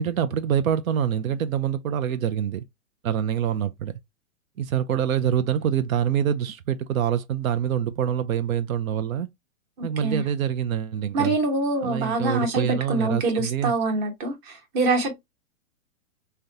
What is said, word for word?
ఏంటంటే అప్పటికి భయపడుతున్నాను. ఎందుకంటే ఇంతకుముందు కూడా అలాగే జరిగింది. నా రన్నింగ్‌లో ఉన్నప్పుడే. ఈసారి కూడా అలాగే జరుగుద్దని కొద్దిగా దాని మీదే దృష్టి పెట్టి కొద్దిగా ఆలోచన దాని మీద ఉండిపోవడంలో భయం భయంతో ఉండడం వల్ల నాకు ఓకే. మళ్ళీ అదే జరిగిందండి ఇంకా. మరి నువ్వు అలా ఇంకా బాగా ఆశలు ఓడిపోయాను, పెట్టుకున్నావు నిరాశ చెంది గెలుస్తావు అన్నట్టు. నిరాశ